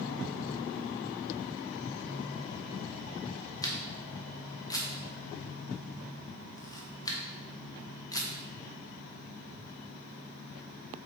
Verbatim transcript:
(no speech)